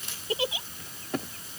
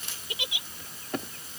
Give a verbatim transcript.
(no speech)